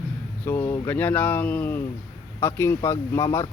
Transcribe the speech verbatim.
So ganyan ang aking pagmamark